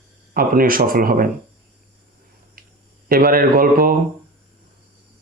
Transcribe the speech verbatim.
আপনিও সফল হবেন। এবারের গল্প